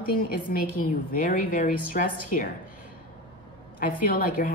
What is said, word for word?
Something is making you very, very stressed here. I feel like you're